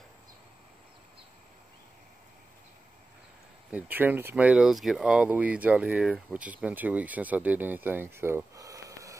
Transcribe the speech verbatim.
Need to trim the tomatoes, get all the weeds out of here, which has been two weeks since I did anything, so